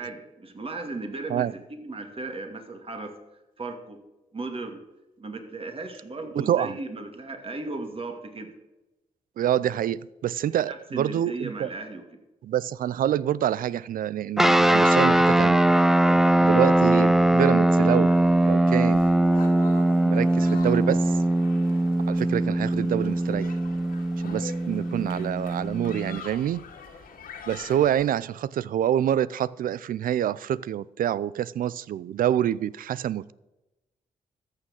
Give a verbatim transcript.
مش ملاحظ ان بيراميدز بتيجي مع الفرق مثلا حرس، فاركو، مودرن، ما بتلاقيهاش برضه زي ما بتلاقي. ايوه بالظبط كده. اه دي حقيقه. بس انت برضه مع الاهلي وكده. بس انا هقول لك برضه على حاجه، احنا دلوقتي بيراميدز لو لو كان مركز في الدوري بس على فكره كان هياخد الدوري مستريح، عشان بس نكون على على نور يعني، فاهمني؟ بس هو عيني عشان خاطر هو اول مره يتحط بقى في نهائي افريقيا وبتاع وكاس مصر ودوري بيتحسم